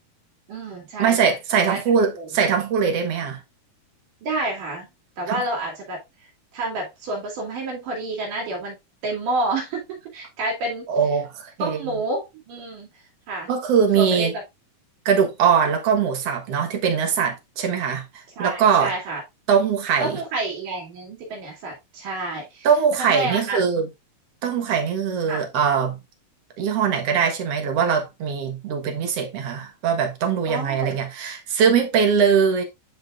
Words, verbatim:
เออ ใช่ ไม่ใส่ ใส่ทใช้ั้งคแคู่่ ล ใส่ทั้งคู่เลยได้ไหมอะ? ได้ค่ะ แต่วค่า่ะ เราอาจจะแบบ ทำแบบส่วนผสมให้มันพอดีกันนะ เดี๋ยวมันเต็มหม้อ กลายเป็นโอเค ต้มหมู อืม ค่ะ ก็คือมส่วนีประเด็นแบบ กระดูกอ่อน แล้วก็หมูสับเนาะ ที่เป็นเนื้อสัตว์ใช่ไหมคะ? ใช่ แล้วก็ใช่ค่ะ เต้าหู้ไข่ เต้าหู้ไข่อีกอย่างหนึ่งที่เป็นเนื้อสัตว์ ใช่ เต้าหู้ครัไ้งข่นแรกนี่ะคคืะ อ เต้าหู้ไข่นี่คือ ค่ะ เอ่อ ยี่ห้อไหนก็ได้ใช่ไหม? หรือว่าเรามีดูเป็นพิเศษไหมคะ? ว่าแบบต้องดูอ๋ยังไง อะไรอ เงี้ย ซื้อไม่เป็นเลย